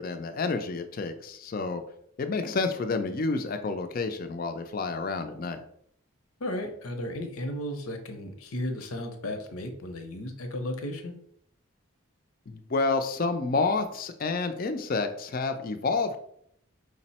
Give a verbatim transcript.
than the energy it takes. So it makes sense for them to use echolocation while they fly around at night. All right. Are there any animals that can hear the sounds bats make when they use echolocation? Well, some moths and insects have evolved